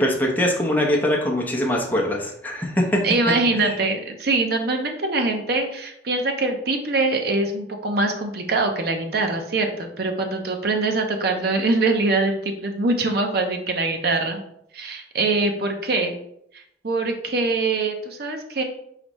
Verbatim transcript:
Perspectiva es como una guitarra con muchísimas cuerdas. Imagínate, sí, normalmente la gente piensa que el tiple es un poco más complicado que la guitarra, ¿cierto? Pero cuando tú aprendes a tocarlo, en realidad el tiple es mucho más fácil que la guitarra. Eh, ¿por qué? Porque tú sabes que